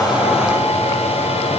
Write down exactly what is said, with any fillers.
(no speech)